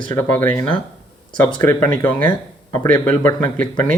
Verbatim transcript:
பார்க்குறீங்கன்னா சப்ஸ்கிரைப் பண்ணிக்கோங்க. அப்படியே பெல் பட்டனை கிளிக் பண்ணி